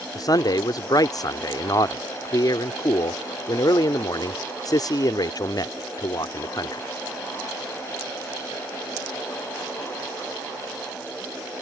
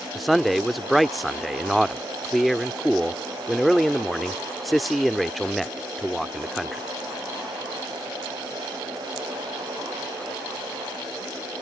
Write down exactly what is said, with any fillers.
The Sunday was a bright Sunday in autumn, clear and cool, when early in the morning Sissy and Rachel met to walk in the country.